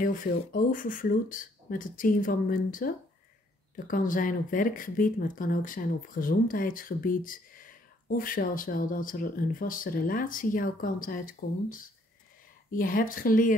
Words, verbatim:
Heel veel overvloed met de tien van munten. Dat kan zijn op werkgebied, maar het kan ook zijn op gezondheidsgebied. Of zelfs wel dat er een vaste relatie jouw kant uit komt. Je hebt geleerd